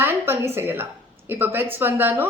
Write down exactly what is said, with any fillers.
Plan பண்ணி செய்யலாம். இப்போ பெட்ஸ் வந்தாலும்